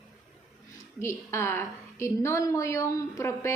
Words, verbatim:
uh, inon mo yung propel